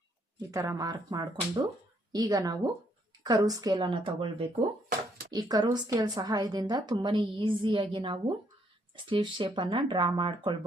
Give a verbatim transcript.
ಈ ಥರ ಮಾರ್ಕ್ ಮಾಡಿಕೊಂಡು ಈಗ ನಾವು ಕರು ಸ್ಕೇಲನ್ನು ತಗೊಳ್ಬೇಕು. ಈ ಕರು ಸ್ಕೇಲ್ ಸಹಾಯದಿಂದ ತುಂಬಾ ಈಸಿಯಾಗಿ ನಾವು ಸ್ಲೀವ್ ಶೇಪನ್ನು ಡ್ರಾ ಮಾಡ್ಕೊಳ್ಬೋದು.